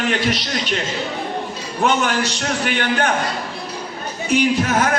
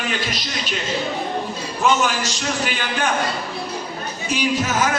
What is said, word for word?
Yetişir ki vallahi söz deyəndə intihar